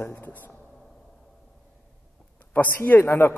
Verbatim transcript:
ist. Was hier in einer